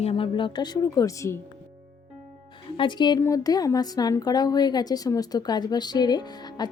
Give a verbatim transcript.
আমার ব্লগটা শুরু করছি। আজকে এর মধ্যে আমার স্নান করা হয়ে গেছে, সমস্ত কাজ বাজ সেরে। আর